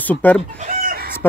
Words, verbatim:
Superb.